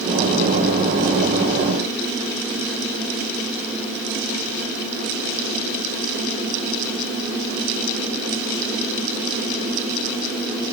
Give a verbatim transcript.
(no speech)